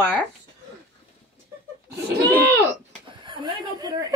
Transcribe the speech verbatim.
Stop! I'm gonna go put her in.